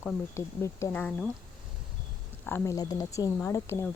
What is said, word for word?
ಹಾಕ್ಕೊಂಡ್ಬಿಟ್ಟಿದ್ದು ಬಿಟ್ಟೆ ನಾನು. ಆಮೇಲೆ ಅದನ್ನು ಚೇಂಜ್ ಮಾಡೋಕ್ಕೆ